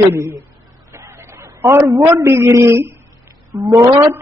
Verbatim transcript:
के लिए, और वो डिग्री मौत